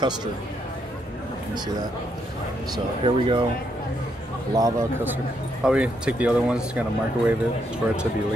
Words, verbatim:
Custard. You can see that. So here we go. Lava custard. Probably take the other ones, kind of microwave it for it to be